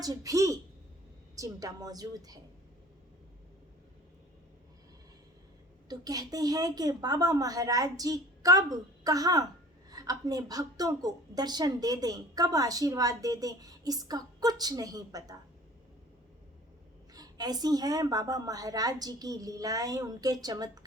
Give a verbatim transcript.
आज भी चिमटा मौजूद है। तो कहते हैं कि बाबा महाराज जी कब कहाँ अपने भक्तों को दर्शन दे दें, कब आशीर्वाद दे दें, इसका कुछ नहीं पता। ऐसी हैं बाबा महाराज जी की लीलाएं, उनके चमत्कार।